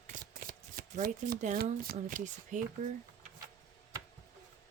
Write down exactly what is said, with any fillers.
Write them down on a piece of paper.